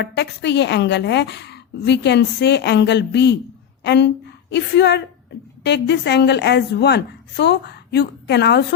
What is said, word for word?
vertex पे ये angle है, we can say angle B, and if you are take this angle as one, so you can also